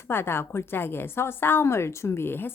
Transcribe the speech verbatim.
스바다 골짜기에서 싸움을 준비했습니다.